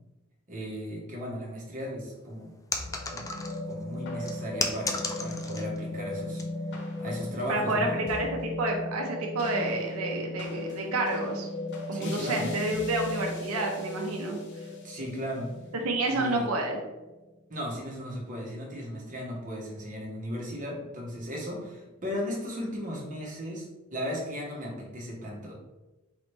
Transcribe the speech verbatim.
eh, que bueno, la maestría es como, como muy necesaria para, para poder aplicar a esos, a esos Para trabajos, poder ¿no? aplicar ese tipo de, a ese tipo de, de, de, de cargos, como un Sí, docente claro, de, de universidad, me imagino. sí, claro. O sea, sin eso no Y puedes. no, sin eso no se puede. Si no tienes maestría no puedes enseñar en universidad. Entonces eso. Pero en estos últimos meses, la verdad es que ya no me apetece tanto.